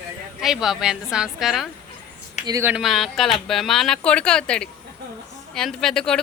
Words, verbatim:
అయ్యి బాబా ఎంత సంస్కారం. ఇదిగోండి మా అక్కల అబ్బాయి, మా నాకు కొడుకు అవుతాడు. ఎంత పెద్ద కొడుకు